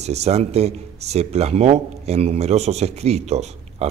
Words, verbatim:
cesante se plasmó en numerosos escritos,